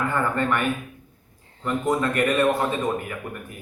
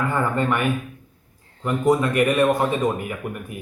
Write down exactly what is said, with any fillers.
ห้าทำได้ไหมส่วนคุณสังเกตได้เลยว่าเขาจะโดดหนีจากคุณทันที